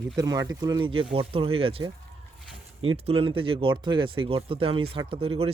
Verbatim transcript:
ভিতর মাটি তুলে নিয়ে যে গর্ত হয়ে গেছে, ইট তুলে নিতে যে গর্ত হয়ে গেছে, সেই গর্ততে আমি সারটা তৈরি করেছি।